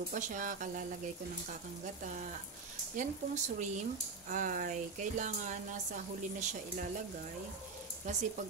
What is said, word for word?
pa siya, kalalagay ko ng kakanggata. Yan pong shrimp ay kailangan nasa huli na siya ilalagay kasi pag